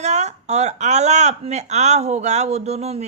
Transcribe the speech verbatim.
और आलाप में आ होगा, वो दोनों में